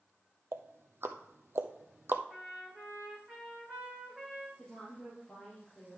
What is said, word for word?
The times are fine, clear.